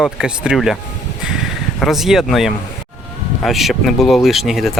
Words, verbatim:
От кастрюля. Роз'єднуємо, а щоб не було лишніх деталей.